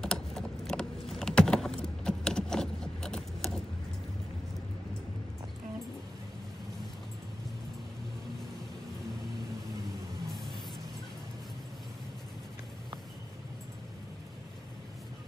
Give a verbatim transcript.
(no speech)